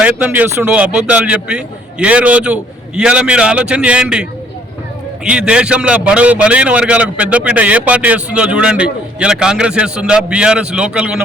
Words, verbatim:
ప్రయత్నం చేస్తుండో అబద్ధాలు చెప్పి ఏ రోజు ఇవాళ మీరు ఆలోచన చేయండి ఈ దేశంలో బడుగు బలహీన వర్గాలకు పెద్దపీట ఏ పార్టీ వేస్తుందో చూడండి ఇలా కాంగ్రెస్ వేస్తుందా బీఆర్ఎస్ లోకల్గా ఉన్న